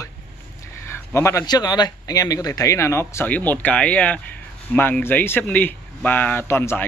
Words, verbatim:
Và mặt đằng trước nó đây, anh em mình có thể thấy là nó sở hữu một cái màng giấy xếp ni và toàn giải